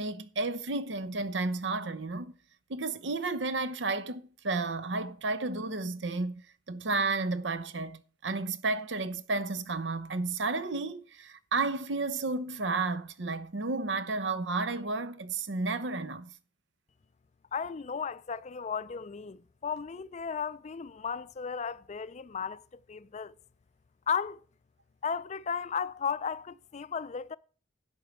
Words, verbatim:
make everything ten times harder, you know? Because even when I try to uh, I try to do this thing, the plan and the budget, unexpected expenses come up, and suddenly I feel so trapped. Like no matter how hard I work, it's never enough. I know exactly what you mean. For me, there have been months where I barely managed to pay bills. And every time I thought I could save a little,